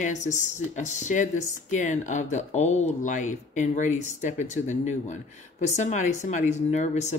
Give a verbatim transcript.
chance to shed the skin of the old life and ready to step into the new one. For somebody, somebody's nervous